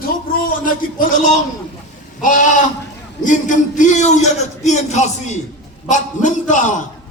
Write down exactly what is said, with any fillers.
Dobro naki pagalong ba ngin kan tiu ya ka tien khasi bat menta